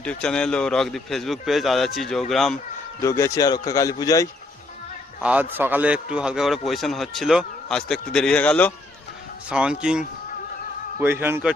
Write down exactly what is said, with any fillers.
YouTube channel और रकदीप Facebook page. आज आছি জোগ্রাম দুর্গাচিয়া রক্ষাকালী পূজায়। आज সকালে একটু হালকা করে পজিশন হচ্ছিল, আসতে একটু দেরি হয়ে গেল। Sound king position